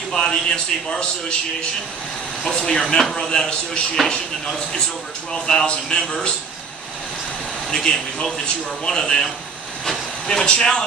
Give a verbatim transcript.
by the Indiana State Bar Association. Hopefully you're a member of that association, and it's over twelve thousand members. And again, we hope that you are one of them. We have a challenge.